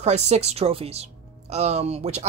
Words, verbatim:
Cry six trophies, um, which